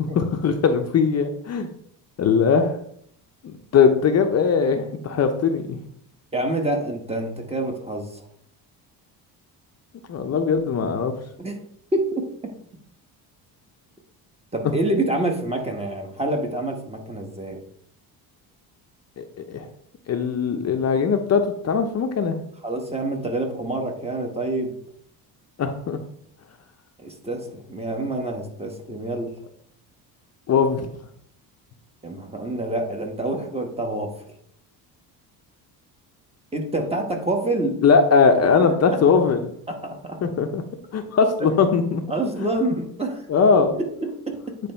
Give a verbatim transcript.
غربية. لا. انت انت جايب ايه؟ انت حيرتني. يا عم ده انت انت كده بتهزر. والله بجد ما اعرفش. طب ايه اللي بيتعمل في مكنة؟ حلة بيتعمل في مكنة ازاي؟ ال- العجينة بتاعته بتتعمل في مكنة. خلاص يا عم انت غالب حمارك يعني، طيب. استسلم يا عم، انا هستسلم، يلا. وافل. يا ما احنا قلنا لا، ده انت اول حاجة قلتها وافل. انت بتاعتك وافل. لا انا بتاعتي وافل. اصلا. اصلا. اه.